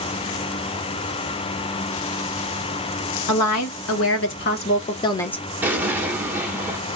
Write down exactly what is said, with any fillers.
Alive, aware of its possible fulfillment.